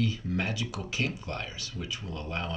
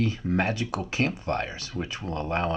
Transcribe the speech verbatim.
magical campfires, which will allow